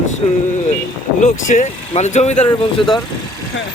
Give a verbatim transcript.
লোক সে, মানে জমিদারের বংশধর।